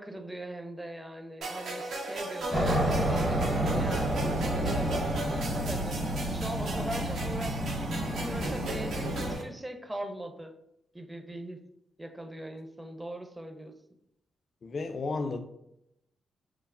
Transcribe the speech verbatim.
kırılıyor hem de yani. Hani şey diyorsun. Şu an o kadar çok uğraşa değecek hiçbir şey kalmadı gibi bir his yakalıyor insanı. Doğru söylüyorsun. Ve o anda